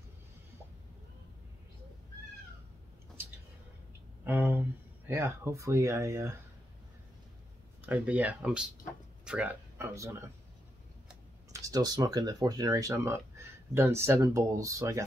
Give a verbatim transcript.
Um, yeah, hopefully I, uh, I, but yeah, I'm, forgot I was gonna, still smoking the fourth generation. I'm up, I've done seven bowls, so I got